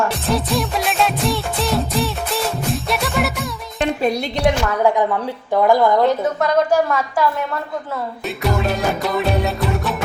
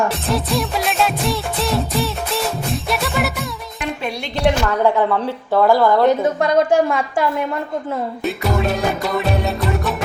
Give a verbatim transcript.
పెళ్లి గిల్లని మాట్లాడగల మమ్మీ తోడలు పడగొట్టు ఎందుకు పడగొట్టదు మా అత్త మేమనుకుంటున్నాం.